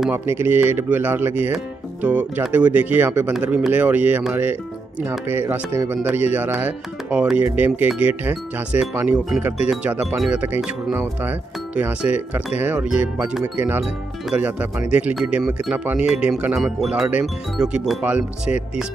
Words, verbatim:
मापने के लिए ए डब्ल्यू एल आर लगी है। तो जाते हुए देखिए यहाँ पे बंदर भी मिले और ये हमारे यहाँ पे रास्ते में बंदर ये जा रहा है और ये डैम के गेट हैं जहाँ से पानी ओपन करते हैं। जब ज़्यादा पानी हो जाता है, कहीं छोड़ना होता है तो यहाँ से करते हैं। और ये बाजू में कैनाल है, उधर जाता है पानी। देख लीजिए डैम में कितना पानी है। डैम का नाम है कोलार डैम, जो कि भोपाल से तीस